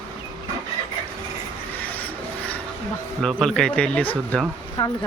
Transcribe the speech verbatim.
లోపలికి అయితే వెళ్ళి చూద్దాం.